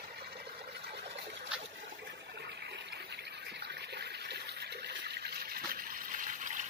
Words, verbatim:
(no speech)